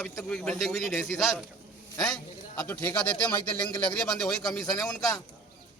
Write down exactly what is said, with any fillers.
अभी तक बिल्डिंग भी नहीं ढेसी साहब हैं। अब तो ठेका देते हैं, वहीं तो लिंक लग रही है, बंदे वही कमीशन है उनका।